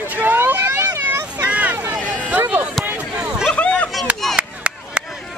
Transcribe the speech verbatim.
Dribble.